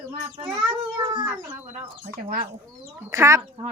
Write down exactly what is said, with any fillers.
มาไปมาขับเขาก็ได้เขาจังว่าครับ